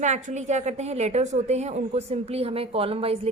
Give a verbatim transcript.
में एक्चुअली क्या करते हैं, लेटर्स होते हैं उनको सिंपली हमें कॉलम वाइज